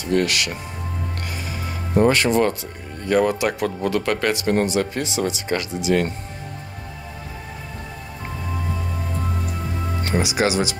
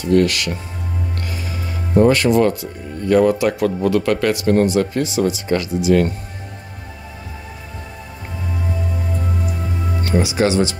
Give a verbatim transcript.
вещи. Ну, в общем, вот, я вот так вот буду по пять минут записывать каждый день. Рассказывать